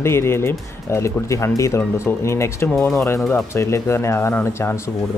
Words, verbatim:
രണ്ട് ഏരിയയിലെയും liquidity hunt ചെയ്തിട്ടുണ്ട്. So ഇനി നെക്സ്റ്റ് മൂവ് എന്ന് പറയുന്നത് അപ്പ് സൈഡിലേക്ക് തന്നെ ആകാനാണ് ചാൻസ് കൂടുതൽ.